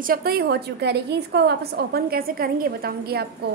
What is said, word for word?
Shop तो ये हो चुका है, लेकिन इसको वापस ओपन कैसे करेंगे बताऊंगी आपको।